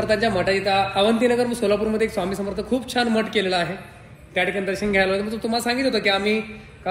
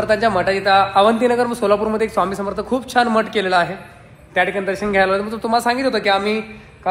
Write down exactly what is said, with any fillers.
समर्थांच्या मठात इथं अवंतीनगर सोलापूरमध्ये एक स्वामी समर्थ खूप छान मठ केलेला आहे. त्या ठिकाणी दर्शन घ्यायला मग तुम्हाला सांगितलं होतं की आम्ही